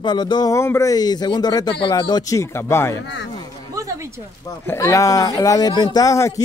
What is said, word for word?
Para los dos hombres y segundo reto para las dos chicas. Vaya. La, la desventaja aquí